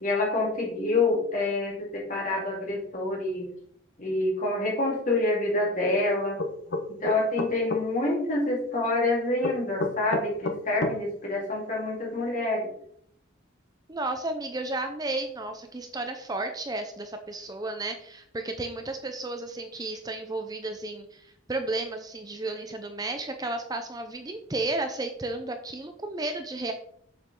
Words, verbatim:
e ela conseguiu é, se separar do agressor e, e reconstruir a vida dela. Então, assim, tem muitas histórias lindas, sabe, que servem de inspiração para muitas mulheres. Nossa, amiga, eu já amei. Nossa, que história forte é essa dessa pessoa, né? Porque tem muitas pessoas, assim, que estão envolvidas em problemas, assim, de violência doméstica, que elas passam a vida inteira aceitando aquilo com medo de